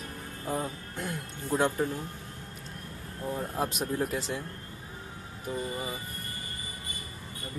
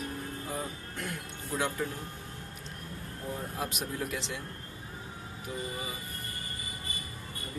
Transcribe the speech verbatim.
Good afternoon और आप सभी लोग कैसे हैं। तो